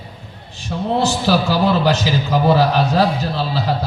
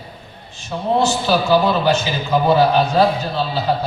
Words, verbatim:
সমস্ত কবরবাসীর কবর আযাব যেন আল্লাহ